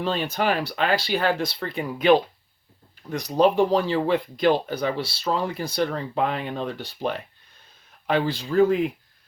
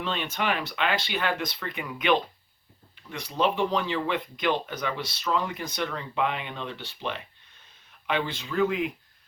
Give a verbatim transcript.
a million times, I actually had this freaking guilt, this love the one you're with guilt, as I was strongly considering buying another display. I was really